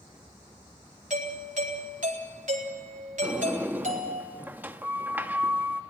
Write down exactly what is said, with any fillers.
(no speech)